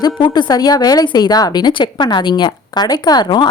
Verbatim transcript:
பூட்டு சரியா வேலை செய்தா அப்படின்னு செக் பண்ணாதீங்க. கடைக்காரரும்